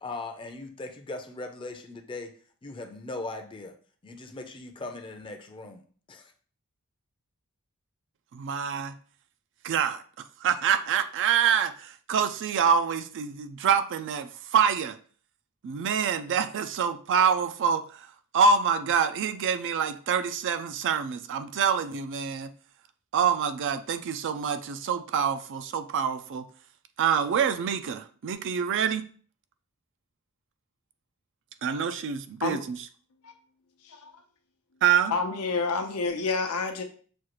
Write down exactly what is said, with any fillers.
uh, and you think you got some revelation today, you have no idea. You just make sure you come into the next room. My God. Coach C always dropping that fire. Man, that is so powerful. Oh, my God. He gave me like thirty-seven sermons. I'm telling you, man. Oh, my God. Thank you so much. It's so powerful, so powerful. Uh, where's Mika? Mika, you ready? I know she was busy. Huh? I'm here. I'm here. Yeah, I just